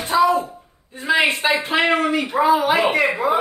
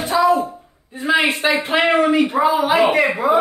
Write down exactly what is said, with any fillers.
Toe, this man stay playing with me, bro. I don't like bro. that, bro.